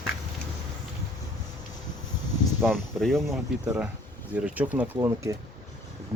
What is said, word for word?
Стан прийомного бітера, зірочок наклонки.